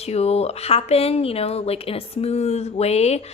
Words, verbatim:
to happen, you know, like in a smooth way.